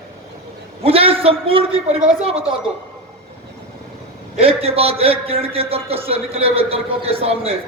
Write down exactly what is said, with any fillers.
मुझे संपूर्ण की परिभाषा बता दो। एक के बाद एक केड़ के तर्क से निकले हुए तर्कों के सामने